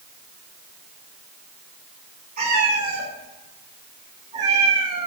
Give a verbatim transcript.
(no speech)